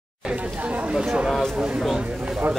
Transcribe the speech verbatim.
Faccio l'album.